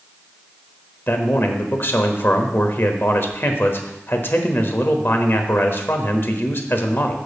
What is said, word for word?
That morning the bookselling firm where he had bought his pamphlets had taken his little binding apparatus from him to use as a model.